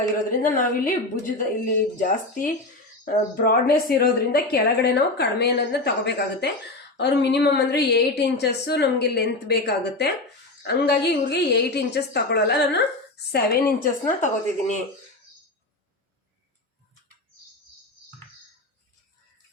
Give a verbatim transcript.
ಆಗಿರೋದ್ರಿಂದ ನಾವಿಲ್ಲಿ ಭುಜದ ಇಲ್ಲಿ ಜಾಸ್ತಿ ಬ್ರಾಡ್ನೆಸ್ ಇರೋದ್ರಿಂದ ಕೆಳಗಡೆ ನಾವು ಕಡಿಮೆ ಅನ್ನೋದನ್ನ ತಗೋಬೇಕಾಗುತ್ತೆ. ಅವ್ರು ಮಿನಿಮಮ್ ಅಂದರೆ ಏಯ್ಟ್ ಇಂಚಸ್ಸು ನಮಗೆ ಲೆಂತ್ ಬೇಕಾಗುತ್ತೆ. ಹಂಗಾಗಿ ಇವ್ರಿಗೆ ಏಯ್ಟ್ ಇಂಚಸ್ ತಗೊಳ್ಳಲ್ಲ, ನಾನು ಸೆವೆನ್ ಇಂಚಸ್ನ ತಗೋತಿದ್ದೀನಿ.